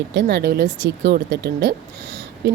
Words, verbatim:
ഇട്ട് നടുവിൽ സ്റ്റിക്ക് കൊടുത്തിട്ടുണ്ട്.